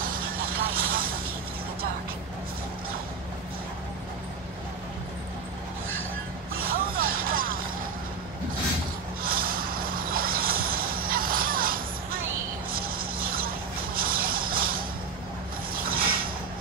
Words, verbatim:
That guy's also keeps in the dark. Hold on, Cloud.